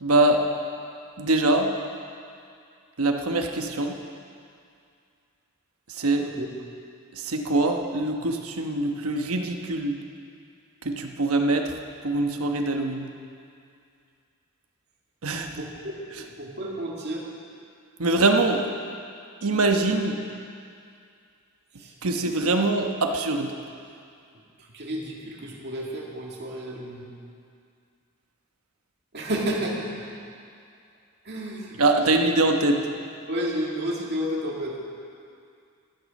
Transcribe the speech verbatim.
Bah, déjà, la première question, c'est c'est quoi le costume le plus ridicule que tu pourrais mettre pour une soirée d'Halloween? Pour pas te mentir. Mais vraiment, imagine que c'est vraiment absurde. Le truc ridicule que je pourrais faire pour une soirée d'Halloween. Ah, t'as une idée en tête? Ouais, j'ai une grosse idée en tête en fait.